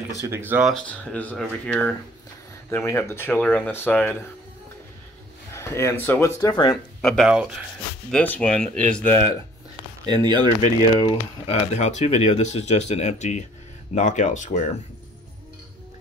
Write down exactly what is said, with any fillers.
You can see the exhaust is over here. Then we have the chiller on this side. And so what's different about this one is that in the other video, uh, the how-to video, this is just an empty knockout square.